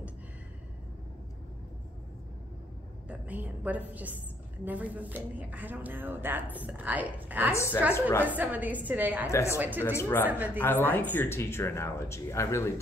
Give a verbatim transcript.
But man, what if just never even been here? I don't know. That's I I'm struggling with some of these today. I don't that's, know what to do with rough. some of these. I like your teacher analogy. I really do.